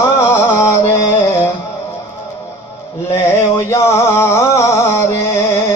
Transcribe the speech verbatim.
ले ओ यार